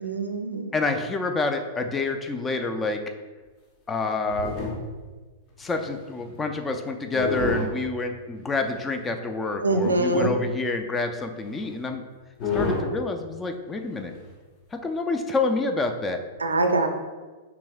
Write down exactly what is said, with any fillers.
And I hear about it a day or two later, like, uh, such and a bunch of us went together and we went and grabbed a drink after work, or we went over Mhm. here and grabbed something to eat, and I'm started to realize, it was like, "Wait a minute, how come nobody's telling me about that?" Ah, yeah.